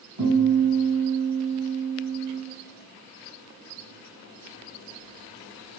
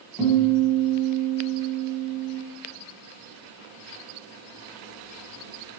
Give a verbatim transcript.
(no speech)